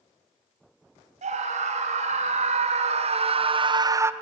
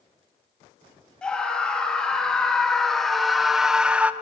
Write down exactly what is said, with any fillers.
(no speech)